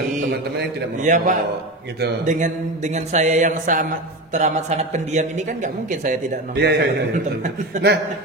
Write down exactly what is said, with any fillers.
teman-teman yang tidak merokok. Iya Pak, gitu. Dengan dengan saya yang sama teramat sangat pendiam ini kan nggak mungkin saya tidak nongkrong. Iya, iya, iya, iya. Nah.